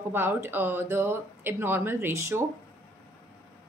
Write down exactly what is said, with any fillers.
about uh, the abnormal ratio